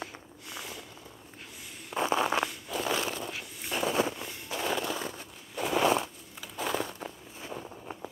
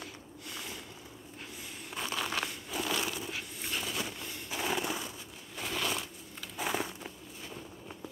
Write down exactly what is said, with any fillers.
(no speech)